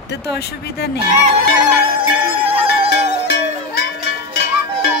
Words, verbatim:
তো অসুবিধা নেই।